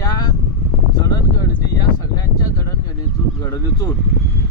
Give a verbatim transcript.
या जडणघडणी या सगळ्यांच्या जडणघडणीतून घडणीतून